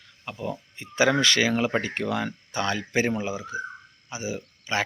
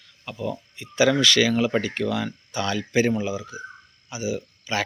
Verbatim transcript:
അപ്പോൾ ഇത്തരം വിഷയങ്ങൾ പഠിക്കുവാൻ താല്പര്യമുള്ളവർക്ക് അത്